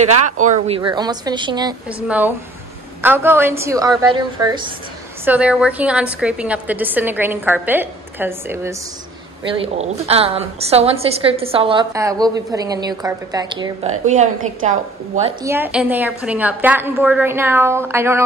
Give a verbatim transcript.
That, or we were almost finishing it, is Mo. I'll go into our bedroom first. So they're working on scraping up the disintegrating carpet because it was really old. Um, so once they scrape this all up, uh, we'll be putting a new carpet back here, but we haven't picked out what yet. And they are putting up batten board right now. I don't know